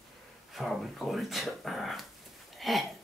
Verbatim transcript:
Fabbrica.